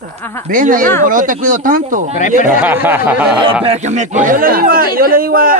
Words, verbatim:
Ven, ayer, pero no te cuido tanto. Pero que me cuida. Yo le digo a...